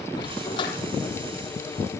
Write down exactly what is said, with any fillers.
(no speech)